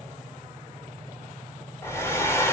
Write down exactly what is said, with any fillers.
(no speech)